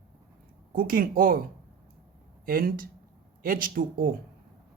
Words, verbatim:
cooking oil and H two O.